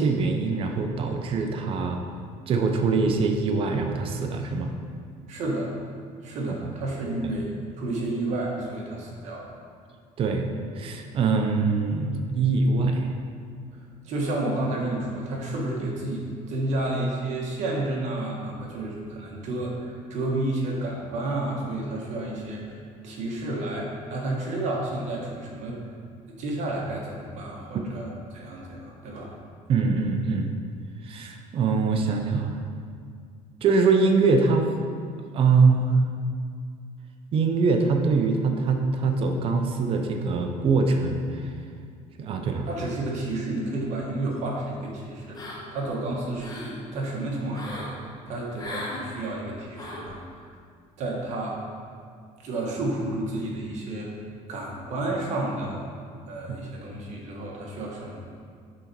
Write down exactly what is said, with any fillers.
原因，然后导致他最后出了一些意外，然后他死了，是吗？是的，是的，他是因为出了一些意外，所以他死掉了。对，嗯，意外，就像我刚才跟你说，他是不是给自己增加了一些限制呢？那么就是可能遮遮蔽一些感官啊，所以他需要一些提示来让他知道现在处什么，接下来该怎么办，或者怎样怎样，对吧？嗯嗯嗯嗯，我想想啊，就是说音乐它啊、音乐它对于他他他走钢丝的这个过程啊，对了，它只是一个提示，你可以把音乐化成一个提示。他走钢丝是在什么情况下，他走钢丝需要一个提示呢？在他就要束缚住自己的一些感官上的呃一些东西之后，他需要什么？